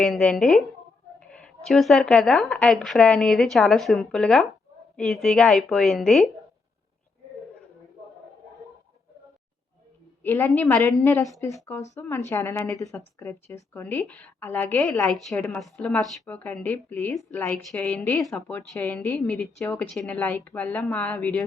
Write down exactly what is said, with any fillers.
ఏందండి చూసారు కదా, ఎగ్ ఫ్రై అనేది చాలా సింపుల్గా ఈజీగా అయిపోయింది. ఇలాంటి మరిన్ని రెసిపీస్ కోసం మన ఛానల్ అనేది సబ్స్క్రైబ్ చేసుకోండి. అలాగే లైక్ చేయడం అస్సలు మర్చిపోకండి. ప్లీజ్ లైక్ చేయండి, సపోర్ట్ చేయండి. మీరు ఇచ్చే ఒక చిన్న లైక్ వల్ల మా వీడియో